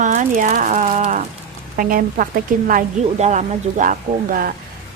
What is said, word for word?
ya uh, pengen praktekin lagi. Udah lama juga aku nggak